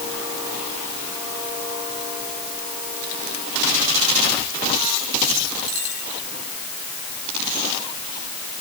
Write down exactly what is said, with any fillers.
(no speech)